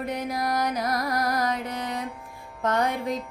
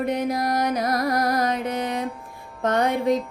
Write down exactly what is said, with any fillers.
நானாட பார்வை